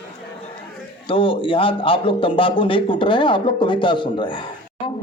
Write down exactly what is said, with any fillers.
तो यहाँ आप लोग तंबाकू नहीं कूट रहे हैं, आप लोग कविता सुन रहे हैं।